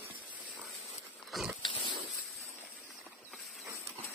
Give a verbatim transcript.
(no speech)